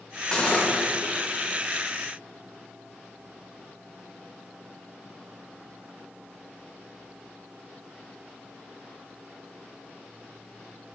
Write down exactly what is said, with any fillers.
(no speech)